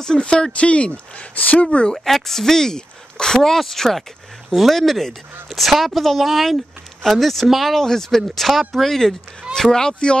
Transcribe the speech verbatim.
two thousand thirteen Subaru X V Crosstrek Limited, top of the line, and this model has been top rated throughout the